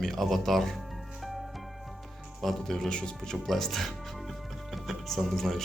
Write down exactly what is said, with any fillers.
Мій аватар. А тут я вже щось почав плести. Сам не знаю,